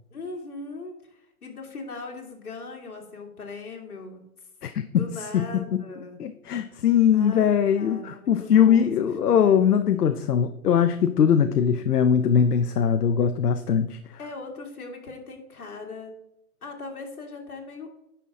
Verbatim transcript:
Uhum. E no final eles ganham, assim, o prêmio do nada. Sim, Ai, velho. cara, O muito bom filme, esse oh, não tem filme. condição. Eu acho que tudo naquele filme é muito bem pensado. Eu gosto bastante. É outro filme que ele tem cara. Ah, talvez seja até meio